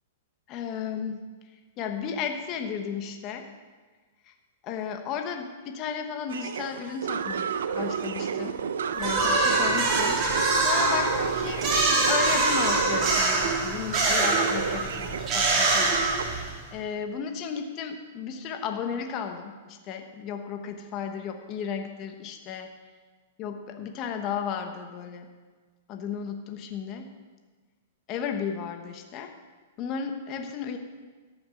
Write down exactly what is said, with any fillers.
Emm, ya, bir Etsy'ye girdim işte. Eee, orada bir tane falan dijital ürün satmaya başlamıştım. Yani satışa koymuştum. Sonra baktım ki öğretim öğretmeniyim. Bunun işte yardım yapabilir, satmak falan. Eee, bunun için gittim, bir sürü abonelik aldım. İşte yok Rocketify'dır, yok eRank'tir, işte yok bir tane daha vardı böyle. Adını unuttum şimdi. Everbee vardı işte. Bunların hepsini